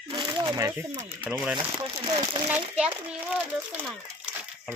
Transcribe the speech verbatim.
ทำไมสิขนมอะไรนะขนมแจ็ควีโว่รสสมัย